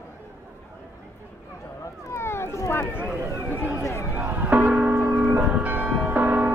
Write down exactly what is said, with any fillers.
Quatro.